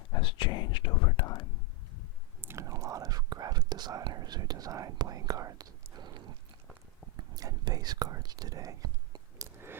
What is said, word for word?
has changed over time. And a lot of graphic designers who design playing cards and face cards today